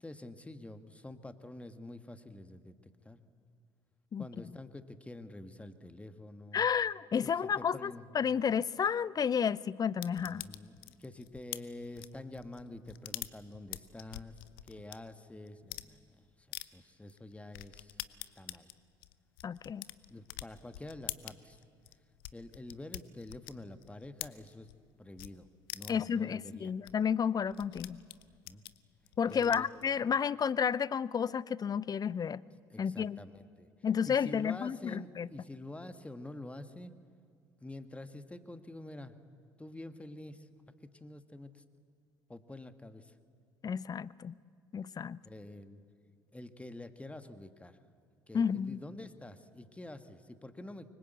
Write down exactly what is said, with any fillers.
Este es sencillo, son patrones muy fáciles de detectar. Cuando están que te quieren revisar el teléfono. Esa es una cosa súper interesante, Jersey. Cuéntame, ajá. Que si te están llamando y te preguntan dónde estás, qué haces, pues eso ya es, está mal. Ok. Para cualquiera de las partes. El, el ver el teléfono de la pareja, eso es prohibido. No, eso no es, sí, también concuerdo contigo. Porque vas a, ver, vas a encontrarte con cosas que tú no quieres ver. Exactamente. ¿Entiendes? Entonces el si teléfono hace, se respeta. Y si lo hace o no lo hace, mientras esté contigo, mira, tú bien feliz, ¿a qué chingados te metes popó en la cabeza? Exacto, exacto. El, el que le quieras ubicar. Que, uh-huh. ¿Dónde estás? ¿Y qué haces? ¿Y por qué no me